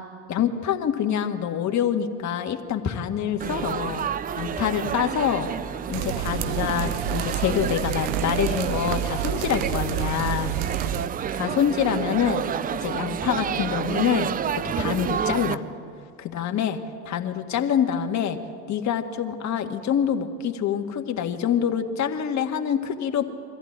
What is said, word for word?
양파는 그냥 너무 어려우니까 일단 반을 썰어. 양파를 싸서 이제 다 네가 이제 재료 내가 말, 말해준 거 다 손질할 거 아니야. 다 손질하면은 이제 양파 같은 경우는 이렇게 반으로 잘라. 그 다음에 반으로 자른 다음에 네가 좀 아, 이 정도 먹기 좋은 크기다, 이 정도로 자를래 하는 크기로